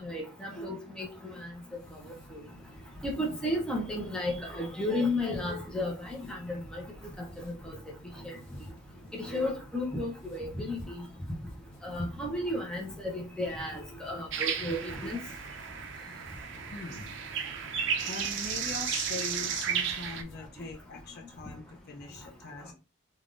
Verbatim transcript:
Your examples make your answer powerful. You could say something like, uh, during my last job, I handled multiple customer calls efficiently. It shows proof of your ability. Uh, how will you answer if they ask uh, about your weakness? Um, maybe I'll say sometimes I take extra time to finish a task